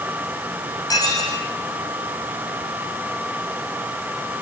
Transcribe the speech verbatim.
(no speech)